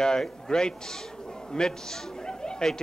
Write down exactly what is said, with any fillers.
A great mid